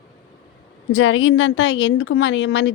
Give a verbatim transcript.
జరిగిందంతా ఎందుకు మని మన